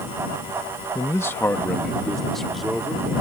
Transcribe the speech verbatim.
When this heart-rending business was over,